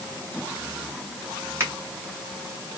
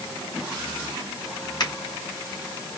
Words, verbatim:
(no speech)